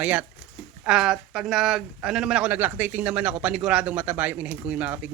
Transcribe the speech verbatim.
Ayat. At pag nag ano naman ako, nag-lactating naman ako, paniguradong mataba yung inahin ko yung mga pig.